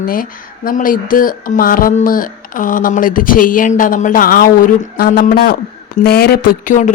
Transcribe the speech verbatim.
പിന്നെ നമ്മളിത് മറന്ന് നമ്മളിത് ചെയ്യേണ്ട നമ്മളുടെ ആ ഒരു നമ്മുടെ നേരെ പൊയ്ക്കൊണ്ട്